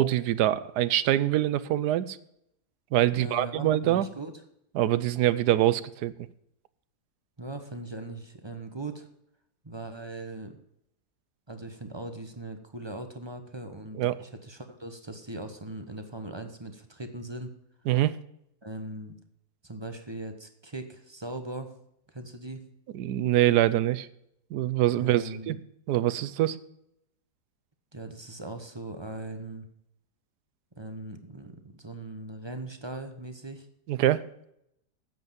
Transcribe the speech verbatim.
Audi wieder einsteigen will in der Formel eins, weil die waren ja Ja, mal finde ich da, gut. aber die sind ja wieder rausgetreten. Ja, finde ich eigentlich ähm, gut, weil, also ich finde Audi ist eine coole Automarke und Ja. ich hätte schon Lust, dass die auch so in der Formel eins mit vertreten sind. Mhm. Ähm, Zum Beispiel jetzt Kick Sauber, kennst du die? Nee, leider nicht. Was, wer sind Ähm, die? Oder was ist das? ja, das ist auch so ein, ähm, so ein Rennstall mäßig. Okay.